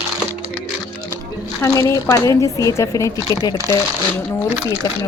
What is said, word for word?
അങ്ങനെ പതിനഞ്ച് C H എഫിന് ടിക്കറ്റ് എടുത്ത് ഒരു നൂറ് സി എച്ച് എഫിന്